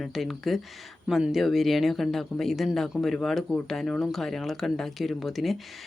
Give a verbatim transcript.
എന്നിട്ട് എനിക്ക് മന്തിയോ ബിരിയാണിയോ ഒക്കെ ഉണ്ടാക്കുമ്പോൾ ഇതുണ്ടാക്കുമ്പോൾ ഒരുപാട് കൂട്ടാനുകളും കാര്യങ്ങളൊക്കെ ഉണ്ടാക്കി വരുമ്പോഴത്തേന്